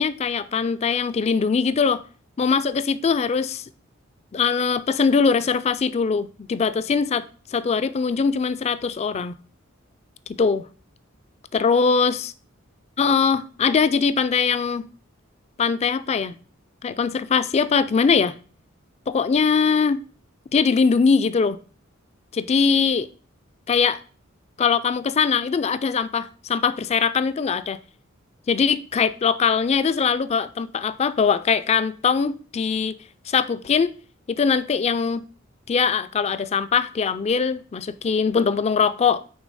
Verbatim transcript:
kayak pantai yang dilindungi gitu loh. Mau masuk ke situ harus uh, pesen dulu, reservasi dulu. Dibatasin sat, satu hari pengunjung cuma seratus orang. Gitu. Terus uh, ada jadi pantai yang pantai apa ya? Kayak konservasi apa gimana ya? Pokoknya dia dilindungi gitu loh. Jadi kayak kalau kamu ke sana itu nggak ada sampah, sampah berserakan itu nggak ada. Jadi guide lokalnya itu selalu bawa tempat apa, bawa kayak kantong disabukin, itu nanti yang dia kalau ada sampah diambil, masukin puntung-puntung rokok,